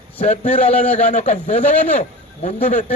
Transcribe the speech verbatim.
షబ్బీర్ అలనే కానీ ఒక విధవను ముందు పెట్టి